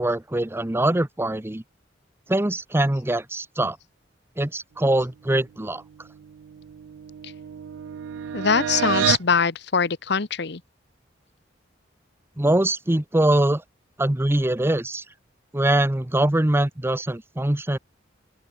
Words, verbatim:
work with another party, things can get stuck. It's called gridlock. That sounds bad for the country. Most people agree it is. When government doesn't function,